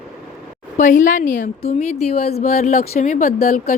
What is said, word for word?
पहिला नियम, तुम्ही दिवसभर लक्ष्मीबद्दल कशा